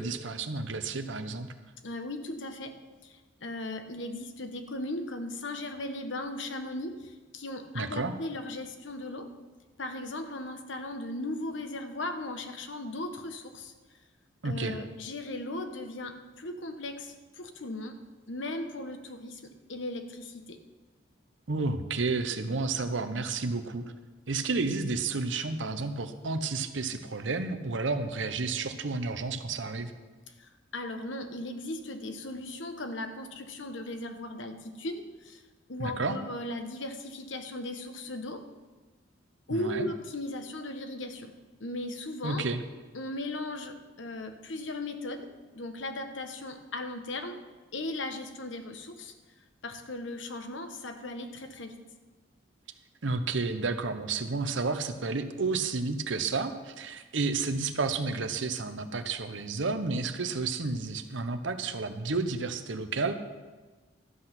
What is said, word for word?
La disparition d'un glacier, par exemple? euh, Oui, tout à fait. Euh, il existe des communes comme Saint-Gervais-les-Bains ou Chamonix qui ont adapté leur gestion de l'eau, par exemple en installant de nouveaux réservoirs ou en cherchant d'autres sources. Okay. Euh, gérer l'eau devient plus complexe pour tout le monde, même pour le tourisme et l'électricité. Ok, c'est bon à savoir, merci beaucoup. Est-ce qu'il existe des solutions, par exemple, pour anticiper ces problèmes, ou alors on réagit surtout en urgence quand ça arrive? Alors non, il existe des solutions comme la construction de réservoirs d'altitude ou D'accord? encore euh, la diversification des sources d'eau ou Ouais. l'optimisation de l'irrigation. Mais souvent, Ok. on mélange euh, plusieurs méthodes, donc l'adaptation à long terme et la gestion des ressources, parce que le changement, ça peut aller très très vite. Ok, d'accord. Bon, c'est bon à savoir que ça peut aller aussi vite que ça. Et cette disparition des glaciers, ça a un impact sur les hommes, mais est-ce que ça a aussi une dis- un impact sur la biodiversité locale?